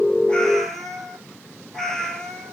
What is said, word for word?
(no speech)